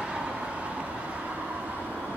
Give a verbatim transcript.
(no speech)